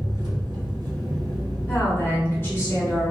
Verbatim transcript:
How then could you stand our